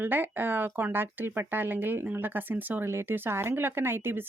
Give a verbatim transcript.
നിങ്ങളുടെ കോണ്ടാക്റ്റിൽപ്പെട്ട അല്ലെങ്കിൽ നിങ്ങളുടെ കസിൻസോ റിലേറ്റീവ്സോ ആരെങ്കിലുമൊക്കെ നൈറ്റി ബിസിനസ്